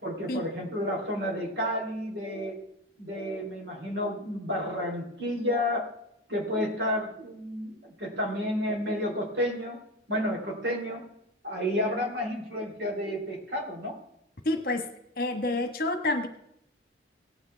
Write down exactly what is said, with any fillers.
Porque, por ejemplo, la zona de Cali, de, de me imagino, Barranquilla, que puede estar, que también es medio costeño, bueno, es costeño, ahí habrá más influencia de pescado, ¿no? Sí, pues, eh, de hecho, también